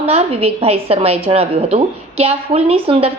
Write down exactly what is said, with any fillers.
વિવેકભાઈ શર્માએ જણાવ્યું હતું કે આ ફૂલની સુંદરતા